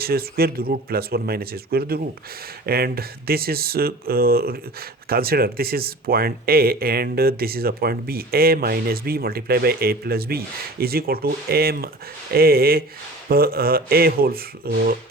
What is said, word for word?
square the root plus one minus a square the root, and this is uh, uh, consider this is point A and uh, this is a point B. A minus B multiplied by A plus B is equal to M A uh, A whole uh,